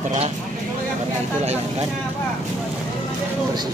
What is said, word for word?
Setelah itulah yang akan bersih.